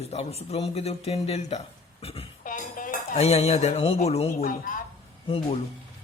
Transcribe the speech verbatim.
તો આપણું સૂત્ર મૂકી દઉં ટેન ડેલ્ટા અહીંયા અહીંયા હું બોલું હું બોલું હું બોલું